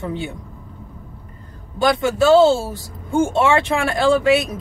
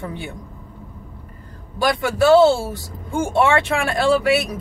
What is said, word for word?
from you. But for those who are trying to elevate and